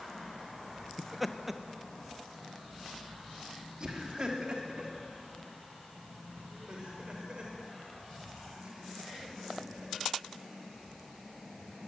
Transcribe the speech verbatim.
(no speech)